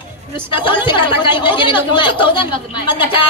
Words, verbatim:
吉田さんの背が高いんだけれども、ちょっと真ん中